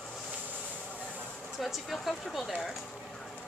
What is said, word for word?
So once you feel comfortable there,